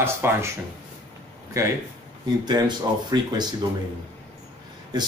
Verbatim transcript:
function, okay, in terms of frequency domain. And